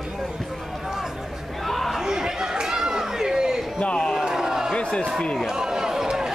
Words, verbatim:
No, questa è sfiga.